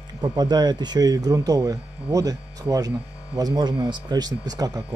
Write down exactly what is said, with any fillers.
попадает еще и грунтовые воды, скважина, возможно, с количеством песка какого-то.